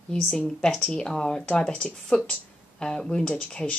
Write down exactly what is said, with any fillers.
using Betty, our diabetic foot uh, wound education